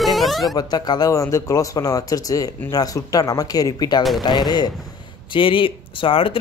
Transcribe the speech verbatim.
கடைசியில் பார்த்தா கதவை வந்து க்ளோஸ் பண்ண வச்சிருச்சு. சுட்டா நமக்கே ரிப்பீட் ஆகுது டயரு. சரி ஸோ அடுத்து